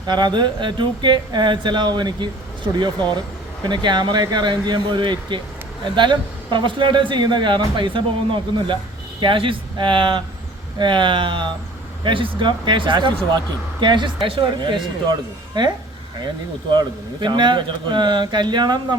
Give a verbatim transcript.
കാരണം അത് to K ചിലവും എനിക്ക് സ്റ്റുഡിയോ ഫ്ലോർ, പിന്നെ ക്യാമറയൊക്കെ അറേഞ്ച് ചെയ്യുമ്പോൾ ഒരു എയ്റ്റ് കെ. എന്തായാലും പ്രൊഫഷണലായിട്ട് ചെയ്യുന്ന കാരണം പൈസ പോകുന്ന നോക്കുന്നില്ല. Cash is cash is cash cash cash വരും. പിന്നെ കല്യാണം